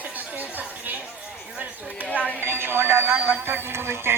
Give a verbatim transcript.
இவர் சுற்றுலாவினை கொண்டாதான் மற்றொரு